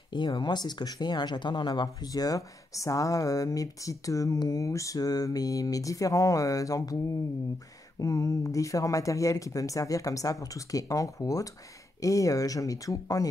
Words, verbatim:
Et euh, moi, c'est ce que je fais, hein. J'attends d'en avoir plusieurs. Ça, euh, mes petites mousses, euh, mes, mes différents euh, embouts ou, ou différents matériels qui peuvent me servir comme ça pour tout ce qui est encre ou autre. Et euh, je mets tout en